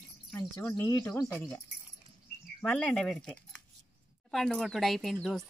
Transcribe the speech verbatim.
మంచిగా నీట్గా ఉంటుంది. ఇక మళ్ళీ ఎండబెడితే పండు కొట్టుడు అయిపోయింది దోస్తు.